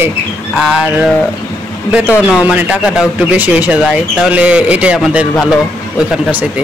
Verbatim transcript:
আর বেতনও মানে টাকাটাও একটু বেশি এসে যায়, তাহলে এটাই আমাদের ভালো ওইখানকার চাইতে।